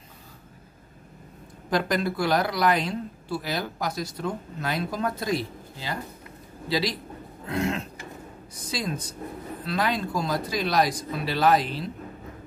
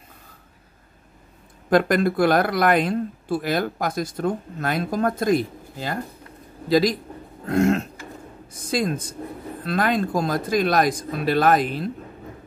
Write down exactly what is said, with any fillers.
perpendicular line to L passes through nine comma three ya. Jadi since nine comma three lies on the line,